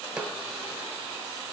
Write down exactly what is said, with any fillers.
(no speech)